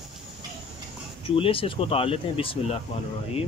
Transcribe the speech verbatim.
चूल्हे से इसको उतार लेते हैं। बिस्मिल्लाहिर्रहमानिर्रहीम।